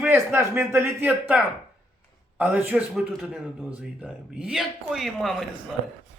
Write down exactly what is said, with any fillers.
весь наш менталітет там. Але щось ми тут один одного заїдаємо. Якої мами, не знаю.